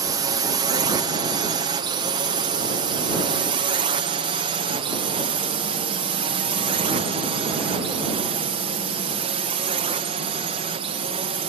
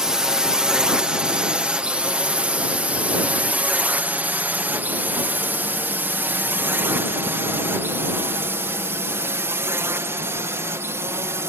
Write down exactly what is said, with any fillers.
(no speech)